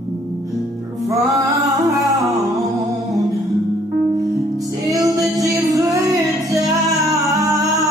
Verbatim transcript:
profound till the difference